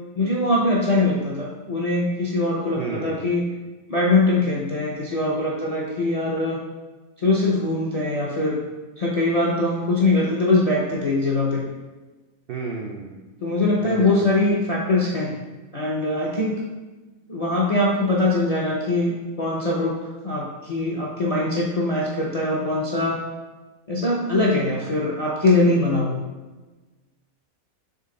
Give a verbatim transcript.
मुझे वहाँ पे अच्छा नहीं लगता था। उन्हें किसी और को लगता था हुँ, कि बैडमिंटन खेलते हैं, किसी और को लगता था कि यार चलो सिर्फ़ घूमते हैं या फिर कई बार तो हम कुछ नहीं करते थे, बस बैठते थे एक जगह पे। हुँ। तो मुझे लगता है वो अंडरस्टूड। सारी फैक्टर्स हैं एंड आई थिंक वहाँ पे आपको पता चल जाएगा कि कौन-सा ग्रुप आपकी आपके माइंडसेट को मैच करता है और कौन-सा ऐसा अलग है या फिर आपके लिए नहीं बना हुआ।